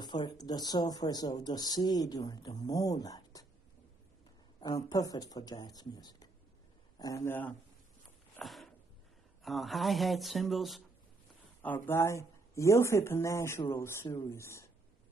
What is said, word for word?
for the surface of the sea during the moonlight. Um, perfect for jazz music. And uh, uh, hi-hat cymbals are by Yofi Panache series